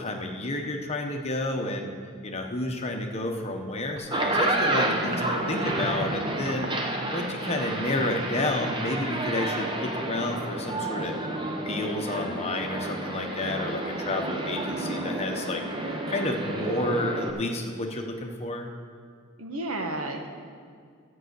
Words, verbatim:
time of year you're trying to go and, you know, who's trying to go from where. So there's actually a lot of things to think about. And then once you kind of narrow it down, maybe you could actually look around for some sort of deals online or something like that, or like a travel agency that has like kind of more at least of what you're looking for. Yeah,